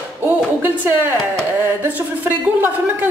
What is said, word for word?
وقلت درتو في الفريغو والله فما كان